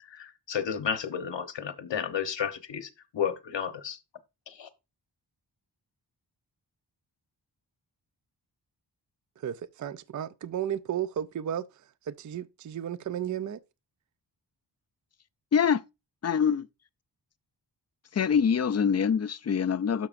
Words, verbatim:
So it doesn't matter whether the market's going up and down. Those strategies work regardless. Perfect. Thanks, Mark. Good morning, Paul. Hope you're well. Uh, did you did you want to come in here, mate? Yeah. Um, thirty years in the industry, and I've never